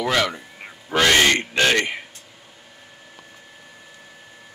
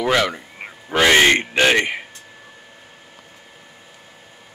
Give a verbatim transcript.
We're having a great day.